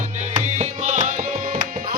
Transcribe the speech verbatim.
(no speech)